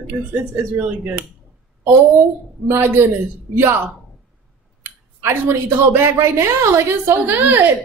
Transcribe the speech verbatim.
It's, it's, it's really good. Oh my goodness. Y'all. I just want to eat the whole bag right now. Like, it's so good.